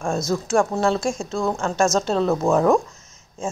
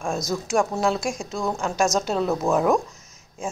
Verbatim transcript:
জুখটো আপোনালোকে হেতু আন্তাজতে ল'ব আৰু